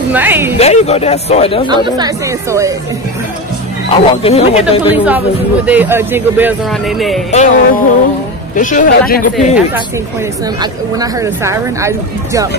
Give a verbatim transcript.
Nice. There you go, that's soy. That's I'm gonna start saying soy. I walked in here. Look at the police officers with their uh, jingle bells around their neck. Uh-huh. They should have like jingle pigs. After I seen Queen and Slim, I, when I heard a siren, I jumped.